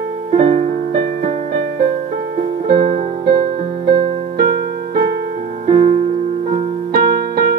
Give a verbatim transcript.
(no speech)